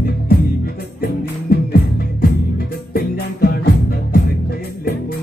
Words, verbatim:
ജീവിതത്തിൽ